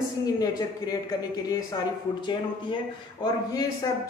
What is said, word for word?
सिंगनेचर create करने के लिए सारी फूड चेन होती है और ये सब